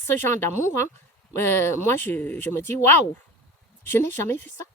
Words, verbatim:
ce genre d'amour, hein, euh, moi, je, je me dis, waouh, je n'ai jamais vu ça.